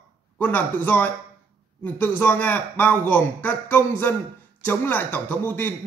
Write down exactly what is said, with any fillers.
Quân đoàn tự do ấy, tự do Nga bao gồm các công dân chống lại Tổng thống Putin